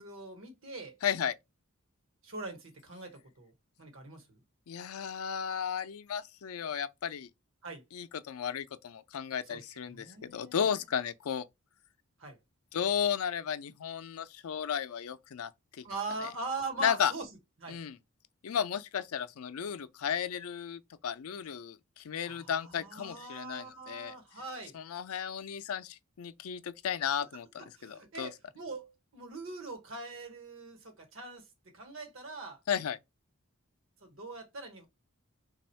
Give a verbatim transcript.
を見て、はいはい。将来について考えたこと何かあります？いやー、ありますよ。やっぱり、はい。いいことも悪いことも考えたりするんですけど、どうすかね、こう、はい。どうなれば日本の将来は良くなっていくかね。あーあー、まあ、なんか、そうす。はい。うん。今もしかしたらそのルール変えれるとか、ルール決める段階かもしれないので、ああ、はい。その辺お兄さんしに聞いときたいなと思ったんですけど、どうですかね。もう、もうルールを変える、そっか、チャンスって考えたら、はいはい。そう、どうやったらに